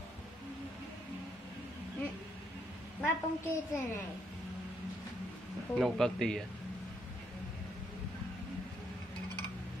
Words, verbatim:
ba bông kia thế này nông bạc tì à